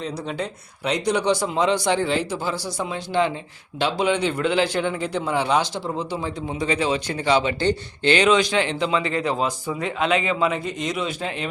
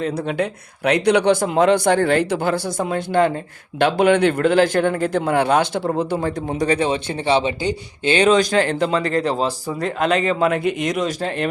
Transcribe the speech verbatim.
ఎందుకంటే రైతుల కోసం మరోసారి రైతు భరోసా సంబంధించిన డబ్బులు అనేది విడుదల చేయడానికి అయితే మన రాష్ట్ర ప్రభుత్వం అయితే ముందుకైతే వచ్చింది. కాబట్టి ఏ రోజున ఎంతమందికి అయితే వస్తుంది, అలాగే మనకి ఈ రోజున